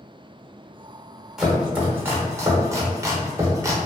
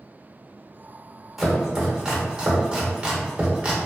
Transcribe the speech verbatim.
(no speech)